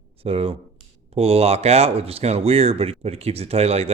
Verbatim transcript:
So pull the lock out, which is kind of weird, but it, but it keeps it tight like that.